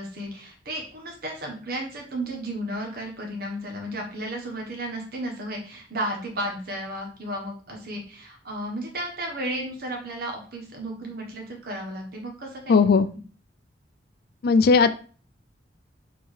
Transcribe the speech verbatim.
असेल, ते एकूणच त्या सगळ्यांचा तुमच्या जीवनावर काय परिणाम झाला? म्हणजे आपल्याला सुरुवातीला नसते ना सवय दहा ते पाच जावा किंवा मग असे अ, म्हणजे त्या त्या वेळेनुसार आपल्याला ऑफिस नोकरी म्हटलं तर करावं लागते. मग कसं काय? हो, हो. म्हणजे आत